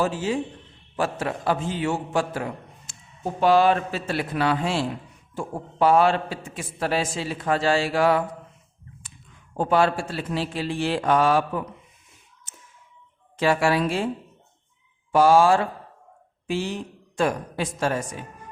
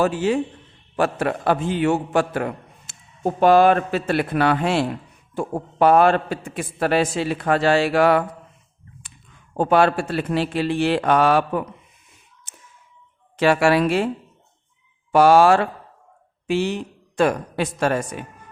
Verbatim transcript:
और ये पत्र अभियोग पत्र उपार्पित लिखना है। तो उपार्पित किस तरह से लिखा जाएगा? उपार्पित लिखने के लिए आप क्या करेंगे? पार पीत, इस तरह से